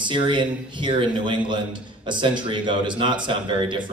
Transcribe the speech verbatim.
Syrian here in New England a century ago does not sound very different